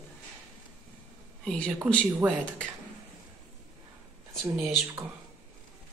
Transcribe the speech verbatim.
يجا كلشي وعدك، نتمنى يعجبكم.